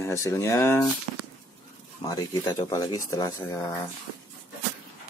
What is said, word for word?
Hasilnya mari kita coba lagi setelah saya